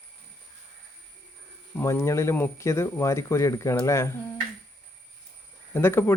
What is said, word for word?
മഞ്ഞളിൽ മുക്കിയത് വാരിക്കോരി എടുക്കുകയാണല്ലേ. എന്തൊക്കെ പൊടി